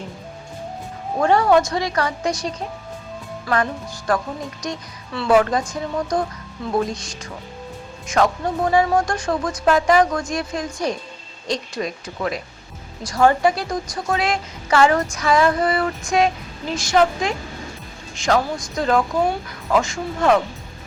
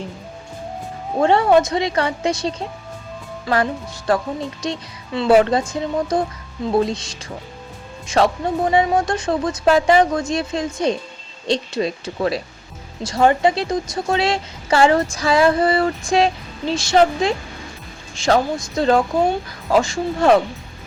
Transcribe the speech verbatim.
ওরাও অঝরে কাঁদতে শেখে। মানুষ তখন একটি বটগাছের মতো বলিষ্ঠ, স্বপ্ন বোনার মতো সবুজ পাতা গজিয়ে ফেলছে একটু একটু করে। ঝড়টাকে তুচ্ছ করে কারো ছায়া হয়ে উঠছে নিঃশব্দে। সমস্ত রকম অসম্ভব